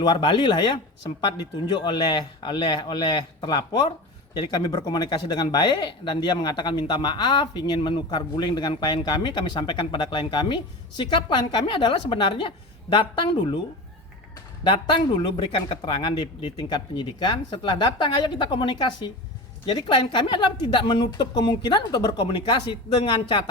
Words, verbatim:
luar Bali lah ya, sempat ditunjuk oleh oleh oleh terlapor. Jadi kami berkomunikasi dengan baik dan dia mengatakan minta maaf, ingin menukar guling dengan klien kami. Kami sampaikan pada klien kami, sikap klien kami adalah sebenarnya datang dulu, datang dulu berikan keterangan di, di tingkat penyidikan. Setelah datang ayo kita komunikasi. Jadi klien kami adalah tidak menutup kemungkinan untuk berkomunikasi dengan catatan